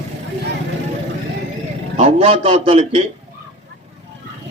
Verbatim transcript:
అవ్వాతాతలకి